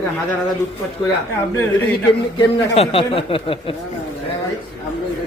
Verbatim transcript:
হাজার হাজার লুটপাট করে আপনি কেমনে কেমনে